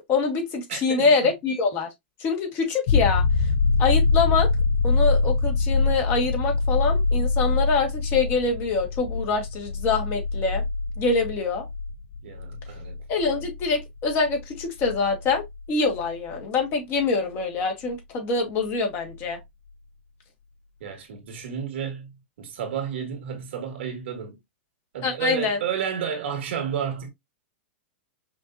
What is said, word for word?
Onu bir tık çiğneyerek yiyorlar. Çünkü küçük ya. Ayıtlamak, onu o kılçığını ayırmak falan insanlara artık şey gelebiliyor. Çok uğraştırıcı, zahmetli gelebiliyor. Ya, evet. El alınca direkt, özellikle küçükse zaten yiyorlar yani. Ben pek yemiyorum öyle ya. Çünkü tadı bozuyor bence. Ya şimdi düşününce sabah yedin, hadi sabah ayıkladın. Hadi öğlen, Aynen. öğlen de akşam da artık